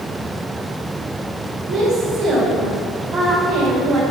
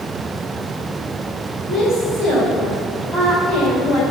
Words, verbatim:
Miss Silver, I am what